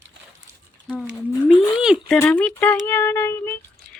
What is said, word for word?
मी ഇത്ര മിഠായിയാണ് അതിൽ